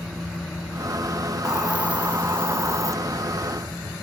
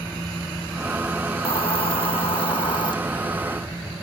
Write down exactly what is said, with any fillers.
(no speech)